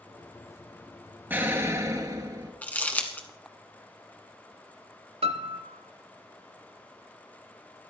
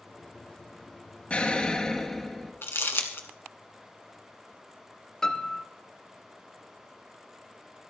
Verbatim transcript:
(no speech)